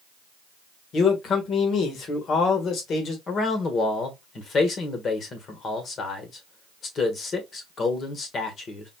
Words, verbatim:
You accompany me through all the stages around the wall, and facing the basin from all sides stood six golden statues